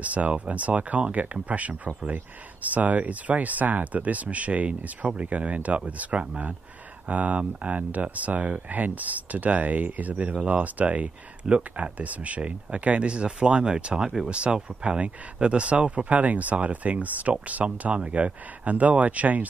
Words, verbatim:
itself, and so I can't get compression properly. So it's very sad that this machine is probably going to end up with the scrap man, um, and uh, so hence today is a bit of a last day look at this machine. Again, this is a fly mode type. It was self-propelling, though the self-propelling side of things stopped some time ago, and though I changed